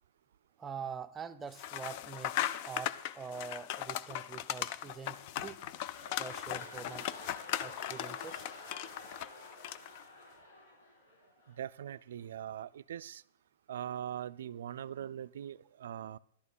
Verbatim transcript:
Uh, and that's what makes art uh, distinct with us, isn't it? The shared human experiences. Definitely, uh, it is uh, the vulnerability. Uh,